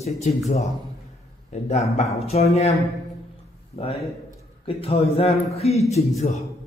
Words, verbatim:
sẽ chỉnh sửa để đảm bảo cho anh em đấy cái thời gian khi chỉnh sửa